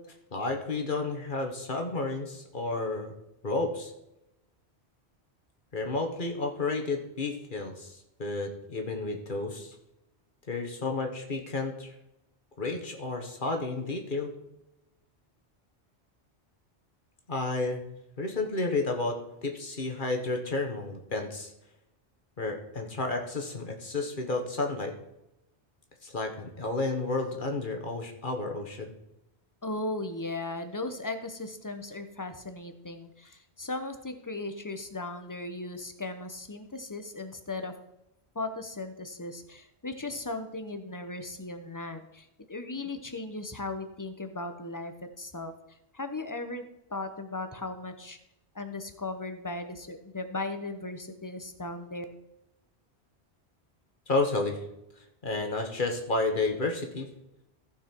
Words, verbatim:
Like we don't have submarines or ropes, remotely operated vehicles, but even with those, there's so much we can't reach or study in detail. I recently read about deep sea hydrothermal vents where entire ecosystem exists without sunlight. It's like an alien world under oce- our ocean. Oh, yeah, those ecosystems are fascinating. Some of the creatures down there use chemosynthesis instead of photosynthesis, which is something you'd never see on land. It really changes how we think about life itself. Have you ever thought about how much undiscovered biodis- the biodiversity is down there? Totally. And not just biodiversity.